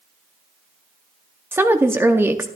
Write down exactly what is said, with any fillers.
Some of his early experiences